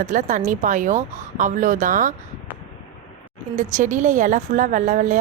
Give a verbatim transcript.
இடத்துல தண்ணி பாயும், அவ்வளோதான். இந்த செடியில் இலை ஃபுல்லாக வெள்ளை வெள்ளையாக